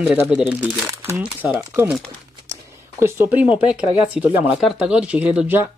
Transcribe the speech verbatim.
andrete a vedere il video. Mm, sarà. Comunque, questo primo pack, ragazzi, togliamo la carta codice, credo già